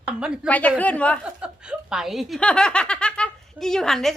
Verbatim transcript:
มันไปจะขึ้นวะไปอีอยู่หันได้